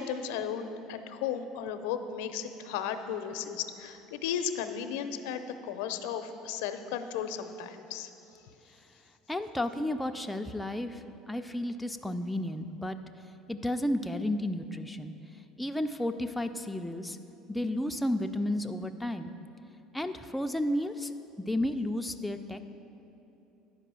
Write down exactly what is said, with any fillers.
items alone at home or a work makes it hard to resist. It is convenience at the cost of self control sometimes. And talking about shelf life, I feel it is convenient, but it doesn't guarantee nutrition. Even fortified cereals, they lose some vitamins over time. And frozen meals, they may lose their tech